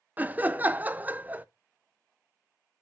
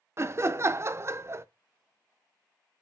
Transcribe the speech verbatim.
(no speech)